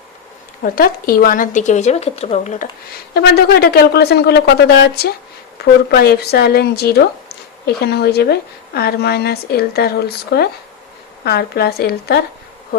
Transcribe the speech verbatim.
অর্থাৎ এই ওয়ানের দিকে হয়ে যাবে ক্ষেত্রফলটা। এবার দেখো এটা ক্যালকুলেশন করলে কত দাঁড়াচ্ছে, ফোর পাই এপসাইলন জিরো, এখানে হয়ে যাবে আর মাইনাস এল তার হোল স্কোয়ার আর প্লাস এল তার